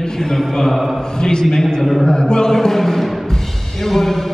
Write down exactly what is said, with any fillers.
Of uh, crazy man's I've ever had. Well, it was, it was